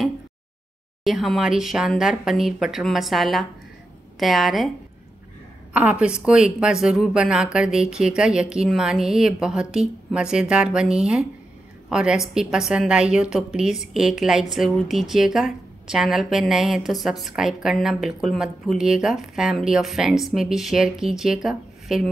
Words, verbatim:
ये हमारी शानदार पनीर बटर मसाला तैयार है। आप इसको एक बार ज़रूर बनाकर देखिएगा, यकीन मानिए ये बहुत ही मज़ेदार बनी है। और रेसिपी पसंद आई हो तो प्लीज़ एक लाइक ज़रूर दीजिएगा। चैनल पे नए हैं तो सब्सक्राइब करना बिल्कुल मत भूलिएगा। फैमिली और फ्रेंड्स में भी शेयर कीजिएगा। फिर